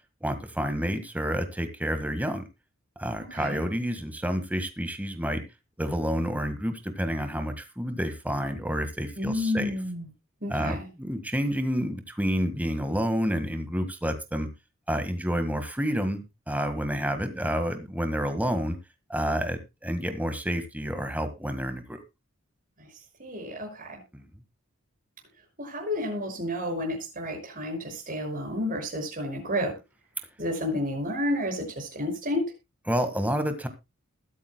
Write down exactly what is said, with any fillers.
want to find mates or uh, take care of their young. Uh, Okay. Coyotes and some fish species might live alone or in groups depending on how much food they find or if they feel safe. Mm. Uh, Okay. Changing between being alone and in groups lets them uh, enjoy more freedom uh, when they have it, uh, when they're alone, uh, and get more safety or help when they're in a group. I see. Okay. Mhm. Well, how do animals know when it's the right time to stay alone versus join a group? Is it something they learn or is it just instinct? Well, a lot of the time,